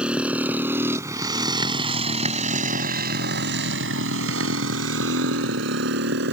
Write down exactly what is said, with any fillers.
(no speech)